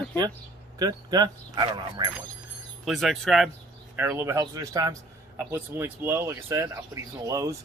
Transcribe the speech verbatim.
Okay. Yeah? Good? Good? I don't know. I'm rambling. Please like, subscribe. Air a little bit helps there's times. I'll put some links below. Like I said, I'll put even the lows